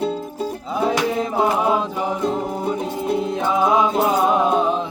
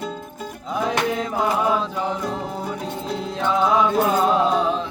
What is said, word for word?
আরে মা জননী আমার